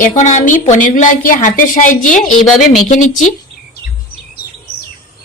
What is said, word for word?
এখন আমি পনিরগুলোকে হাতের সাহায্যে এইভাবে মেখে নিচ্ছি।